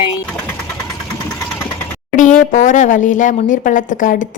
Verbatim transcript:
அப்படியே போகிற வழியில் முன்னீர் பள்ளத்துக்கு அடுத்து